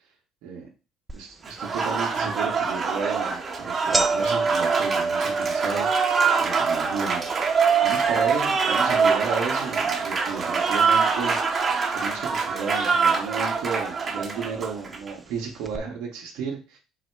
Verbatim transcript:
É, es estoy totalmente seguro que me duele, porque no es algo que me tenga, no es algo que desee, sino que me duele. Vamos para ello, vamos a llegar a eso, porque definitivamente tenemos que considerar que en algún momento ya el dinero no físico va a dejar de existir